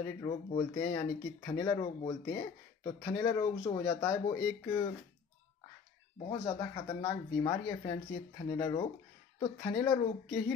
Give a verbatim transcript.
रोग बोलते हैं, यानी कि थनैला रोग बोलते हैं। तो थनैला रोग जो हो जाता है वो एक बहुत ज़्यादा खतरनाक बीमारी है फ्रेंड्स, ये थनैला रोग। तो थनैला रोग के ही